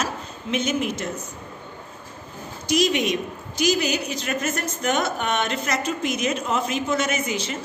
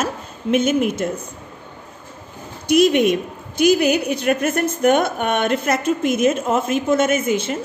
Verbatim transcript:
millimeters. T wave. T wave, it represents the uh, refractive period of repolarization